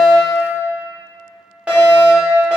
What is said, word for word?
(no speech)